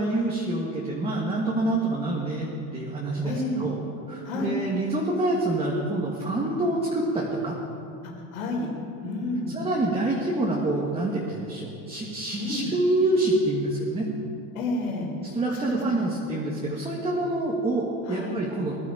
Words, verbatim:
融資を受けて、まあ、なんとかなんとかなるねっていう話ですけど、はい、でリゾート開発になると今度ファンドを作ったりとか、はい、うん、さらに大規模なこうなんて言ってるんでしょう、しし仕組み融資っていうんですよね、えー、ストラクチャルファイナンスっていうんですけど、そういったものをやっぱりこの